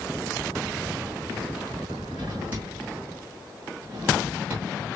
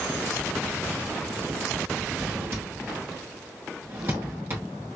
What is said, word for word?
(no speech)